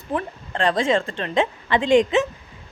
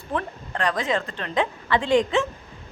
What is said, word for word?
Spoon റവ ചേർത്തിട്ടുണ്ട്. അതിലേക്ക്